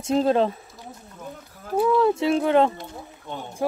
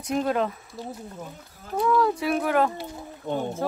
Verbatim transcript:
징그러. 너무 징그러. 어, 징그러. 어.